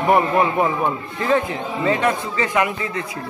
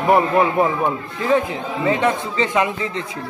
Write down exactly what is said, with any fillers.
বল বল বল বল ঠিক আছে, মেয়েটা সুখে শান্তিতে ছিল।